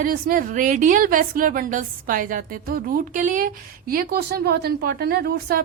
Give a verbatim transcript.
इसमें radial vascular bundles पाए जाते हैं। तो रूट के लिए ये क्वेश्चन बहुत इंपॉर्टेंट है। रूट्स